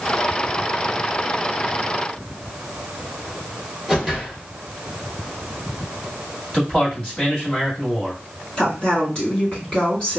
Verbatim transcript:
Took part in Spanish-American War. That, that'll do. You could go.